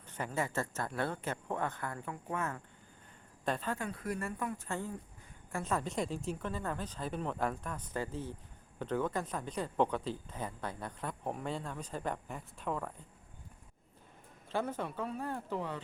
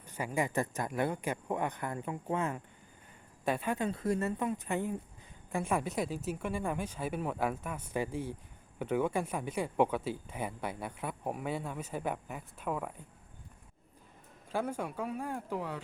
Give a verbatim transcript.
แสงแดดจัดๆแล้วก็เก็บพวกอาคารกว้างๆแต่ถ้ากลางคืนนั้นต้องใช้กันสั่นพิเศษจริงๆก็แนะนำให้ใช้เป็นโหมด Ultra Steady หรือว่ากันสั่นพิเศษปกติแทนไปนะครับผมไม่แนะนำให้ใช้แบบ Max เท่าไหร่ครับในส่วนกล้องหน้าตัว